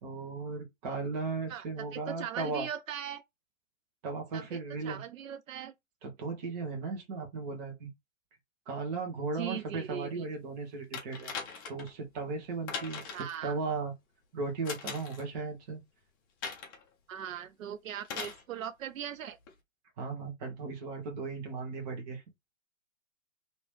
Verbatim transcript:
और काला हाँ, ऐसे सफेद होगा तो चावल तवा। भी होता है। तवा पर फिर सफेद तो रिले। चावल भी होता है। तो दो चीजें है ना इसमें, आपने बोला अभी। काला घोड़ा जी और जी सफेद जी सवारी, जी। और ये दोनों से रिलेटेड है। तो उससे तवे से बनती है, तो हाँ तवा। रोटी और तवा होगा शायद से। हाँ, तो क्या फिर इसको लॉक कर दिया जाए? हाँ हाँ, कर दो, इस बार तो दो इंट मांगनी पड़ी है।